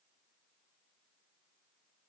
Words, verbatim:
(no speech)